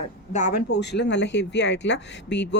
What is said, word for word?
ദാവൻ പോർഷനിൽ നല്ല ഹെവി ആയിട്ടുള്ള ബീഡ്